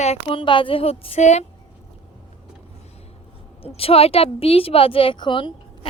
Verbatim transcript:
এখন বাজে হচ্ছে ছয়টা বিশ বাজে এখন